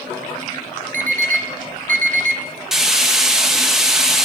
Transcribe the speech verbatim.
(no speech)